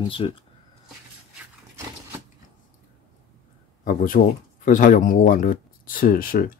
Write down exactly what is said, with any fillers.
质还不错，非常有魔王的气势。